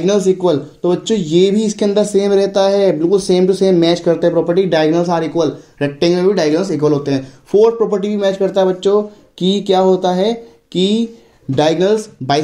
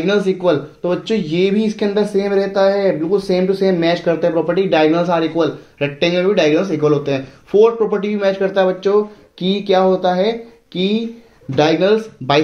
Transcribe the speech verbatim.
Diagonals equal, तो बच्चों ये भी इसके अंदर सेम रहता है, बिल्कुल सेम टू सेम मैच करते हैं property, diagonals are equal, rectangle में भी डायगोनल्स इक्वल होते हैं। फोर्थ प्रॉपर्टी भी मैच करता है बच्चों कि क्या होता है कि डायगोनल्स बाई